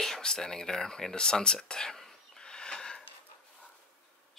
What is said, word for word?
standing there in the sunset.